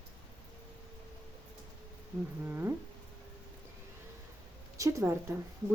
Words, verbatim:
Угу. Четверте.